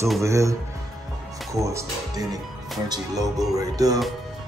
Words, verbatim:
Over here, of course, the authentic Frenchie logo right there.